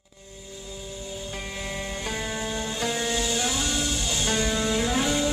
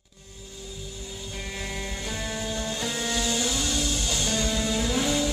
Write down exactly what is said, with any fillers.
(no speech)